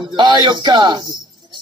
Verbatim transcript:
ఆ యొక్క